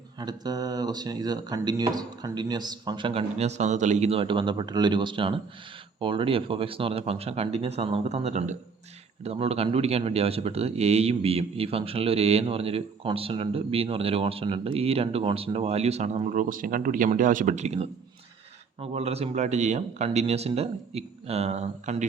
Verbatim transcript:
അടുത്ത ക്വസ്റ്റ്യൻ ഇത് continuous continuous function continuous ആണെന്ന് തെളിയിക്കുന്നതുമായിട്ട് ബന്ധപ്പെട്ടുള്ളൊരു ക്വസ്റ്റ്യൻ ആണ്. ഓൾറെഡി എഫ് ഓഫ് എക്സ് എന്ന് പറഞ്ഞ ഫംഗ്ഷൻ കണ്ടിന്യൂസ് ആണെന്ന് നമുക്ക് തന്നിട്ടുണ്ട്. എന്നിട്ട് നമ്മളോട് കണ്ടുപിടിക്കാൻ വേണ്ടി ആവശ്യപ്പെട്ടത് എയും ബിയും. ഈ ഫംഗ്ഷനിൽ ഒരു എ എന്ന് പറഞ്ഞൊരു കോൺസ്റ്റൻ്റ് ഉണ്ട്, ബി എന്ന് പറഞ്ഞൊരു കോൺസ്റ്റൻ്റ് ഉണ്ട്. ഈ രണ്ട് കോൺസ്റ്റൻ്റ് വാല്യൂസാണ് നമ്മളൊരു ക്വസ്റ്റ്യൻ കണ്ടുപിടിക്കാൻ വേണ്ടി ആവശ്യപ്പെട്ടിരിക്കുന്നത്. നമുക്ക് വളരെ സിമ്പിളായിട്ട് ചെയ്യാം. കണ്ടിന്യൂസിൻ്റെ കണ്ടി